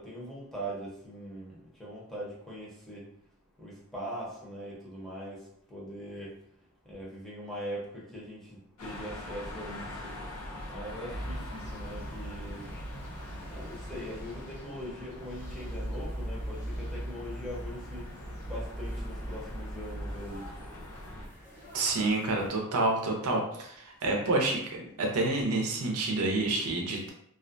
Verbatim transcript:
Tenho vontade, assim, tinha vontade de conhecer o espaço, né, e tudo mais, poder é, viver em uma época que a gente teve acesso a isso. Mas é difícil, né, que, não sei, às vezes a tecnologia, como a gente ainda é novo, né, pode ser que a tecnologia avance bastante nos próximos anos aí. Sim, cara, total, total. É, poxa, até nesse sentido aí, acho que de